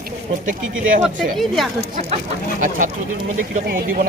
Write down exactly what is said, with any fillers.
প্রত্যেককে কি দেওয়া হচ্ছে? প্রত্যেককেই দেওয়া হচ্ছে। আর ছাত্রদের মধ্যে কিরকম উদ্দীপনা